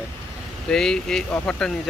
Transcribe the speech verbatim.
তো এই এই অফারটা নিয়ে